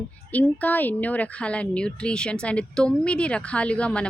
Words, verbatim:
ఇంకా ఎన్నో రకాల న్యూట్రిషన్స్ అండ్ తొమ్మిది రకాలుగా మనం